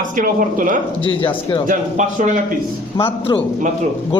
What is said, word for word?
আজকের অফার তো না? জি জি আজকের অফার। জান পাঁচশো টাকা পিস মাত্র মাত্র।